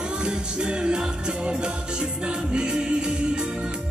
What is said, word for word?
Liczne lato baw się z nami.